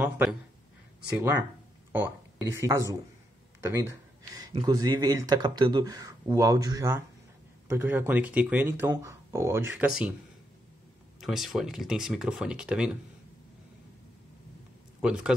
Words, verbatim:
celular, ó, ele fica azul, tá vendo? Inclusive ele tá captando o áudio já, porque eu já conectei com ele, então ó, o áudio fica assim, com esse fone, que ele tem esse microfone aqui, tá vendo? Quando fica